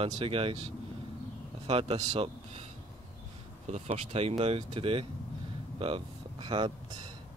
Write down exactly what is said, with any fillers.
Answer guys, I've had this up for the first time now today, but I've had